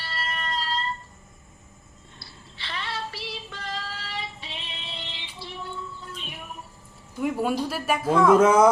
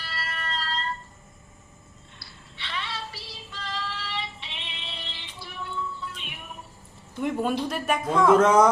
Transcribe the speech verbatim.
তুমি বন্ধুদের দেখাও। বন্ধুরা